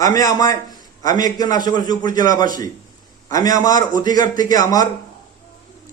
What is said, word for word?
আমি আমায় আমি একজন আশেপাশে উপজেলাবাসী, আমি আমার অধিকার থেকে আমার